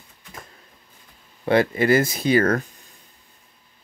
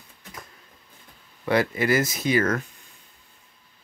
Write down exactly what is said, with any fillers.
But it is here.